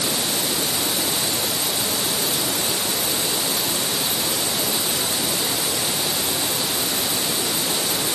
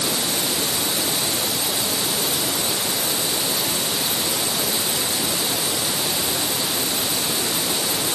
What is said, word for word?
(no speech)